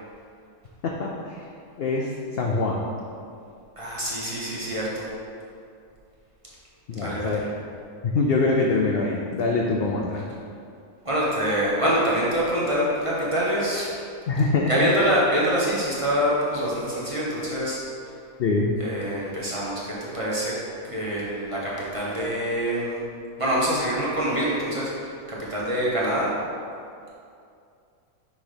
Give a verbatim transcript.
Es San Juan. Ah, sí, sí, sí, cierto. Ya, Dale, dale. pues yo creo que termino ahí. Dale tú con otra. Bueno, te, bueno, también te voy a preguntar capitales. Ya viéndola, viéndola así, sí está pues, bastante sencillo, entonces Sí. eh, empezamos. ¿Qué te parece que la capital de... Bueno, vamos a seguir con lo mismo, entonces, capital de Canadá.